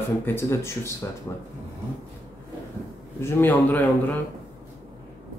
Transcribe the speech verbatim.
Peçə də düşür sifətimə. Üzümü yandıra yandıra